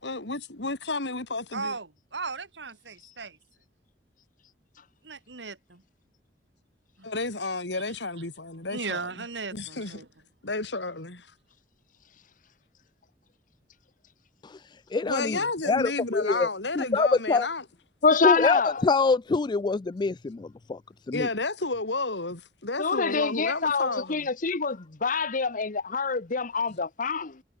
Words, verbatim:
What, which what comment we supposed to be? Oh, oh, they trying to say Stacy. Nothing. Oh, they um, yeah, they trying to be funny. They yeah, nothing. They trolling. It well, y'all just leave it alone. Let it go, man. I Whoever told Tootie was the missing motherfucker. Yeah, that's who it was. That's Tootie didn't get told Sakina. She was by them and heard them on the phone.